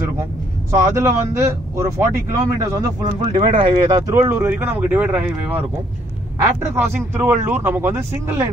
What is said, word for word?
இருக்கும். ஸோ அதில் வந்து ஒரு ஃபார்ட்டி கிலோமீட்டர்ஸ் வந்து full and full divider highway தான். திருவள்ளூர் வரைக்கும் நமக்கு டிவைடர் ஹைவேவாக இருக்கும். ஆஃப்டர் கிராசிங் திருவள்ளூர் நமக்கு வந்து சிங்கிள் லைன்